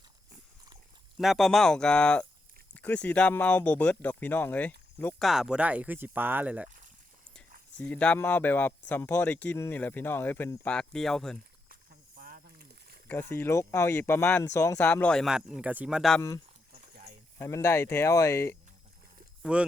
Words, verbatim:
หน้าปลาเมาก็คือสีดำเอาโบเบิร์ดดอกพี่น้องเลยลูกกาบ่ได้คือสีปลาเลยแหละสีดำเอาแบบว่าสัมพ่อได้กินนี่แหละพี่น้องเลยเพิ่นปากเดียวเพิ่นกะสีลูกเอาอีกประมาณสองสามร้อยหมัดกะสีมาดำให้มันได้แถวไอ้เวิร์ง